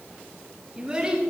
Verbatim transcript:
You ready?